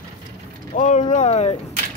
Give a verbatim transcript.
All right.